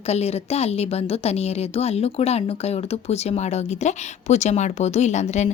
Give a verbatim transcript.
ಕಲ್ಲಿರುತ್ತೆ ಅಲ್ಲಿ ಬಂದು ತನಿ ಎರೆಯೋದು, ಅಲ್ಲೂ ಕೂಡ ಹಣ್ಣು ಕಾಯಿ ಹೊಡೆದು ಪೂಜೆ ಮಾಡೋಗಿದ್ರೆ ಪೂಜೆ ಮಾಡ್ಬೋದು. ಇಲ್ಲಾಂದರೆ